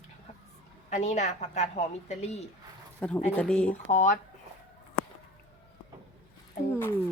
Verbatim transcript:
อันนี้นะผักกาดหอมอิตาลีผักกาดหอมอิตาลีคอส